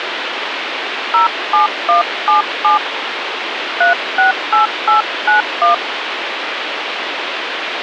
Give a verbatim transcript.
(no speech)